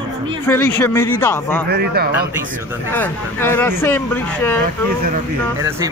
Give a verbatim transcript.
Felice meritava? Sì, meritava. Tantissimo, tantissimo. Eh, era semplice. La chiesa era piena. Era semplice.